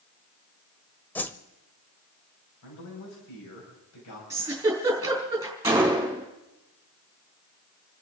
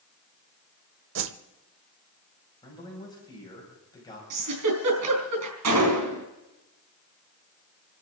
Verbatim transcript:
Trembling with fear, the goblin